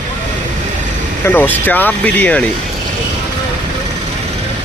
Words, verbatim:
കണ്ടോ, സ്റ്റാർ ബിരിയാണി.